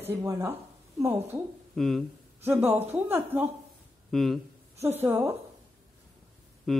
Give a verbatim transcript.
Et voilà, m'en fous. Mm. Je m'en fous maintenant. Mm. Je sors. Mm.